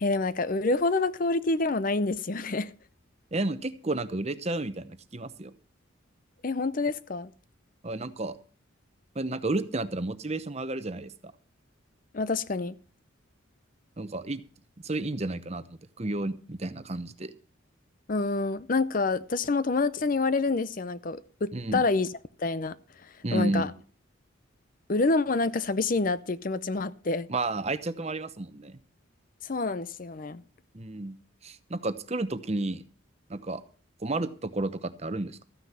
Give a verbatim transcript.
いやでもなんか売るほどのクオリティでもないんですよね。え、でも結構なんか売れちゃうみたいな聞きますよ。え、本当ですか？あ、なんか、まあなんか売るってなったらモチベーションが上がるじゃないですか。まあ確かに。なんかいい、それいいんじゃないかなと思って、副業みたいな感じで。うん、なんか私も友達に言われるんですよ。なんか売ったらうん。いいじゃんみたいな。うなんかん。売るのもなんか寂しいなっていう気持ちもあって。まあ、愛着もありますもんね。そうなんですよね。うん。なんか作るときに、なんか困るところとかってあるんですか？